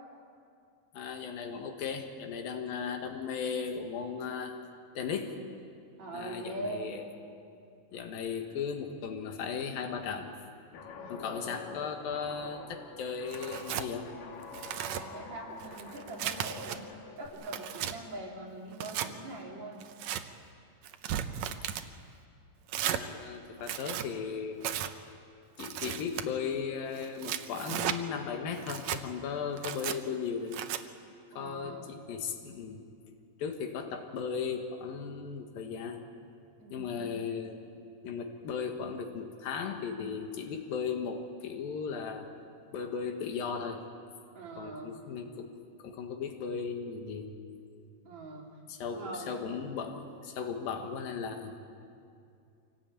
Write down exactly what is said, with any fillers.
À, giờ này vẫn ok, giờ này đang à, đam mê của môn à, tennis. À, Ờ, dạo này ghê. dạo này cứ một tuần là phải hai ba trận. Còn cậu thì sao? Có có thích chơi môn gì không? Thể thao của mình thích là môn tennis, các vận động viên Việt Nam về còn đi bơi mỗi ngày luôn. À, thực ra tớ thì chỉ, chỉ biết bơi à, một khoảng năm bảy mét thôi, chứ không có có bơi bơi nhiều được. Có chỉ ngày s- ừ, trước thì có tập bơi khoảng một thời gian, nhưng mà nhưng mà bơi khoảng được một tháng thì thì chỉ biết bơi một kiểu là bơi bơi tự do thôi, Ờ, còn cũng nên cũng cũng không có biết bơi nhiều nhiều. ờ, sau sau còn cũng bận sau cũng bận quá nên là